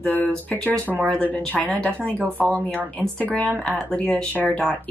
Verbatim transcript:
those pictures from where I lived in China, definitely go follow me on Instagram at lydia share dot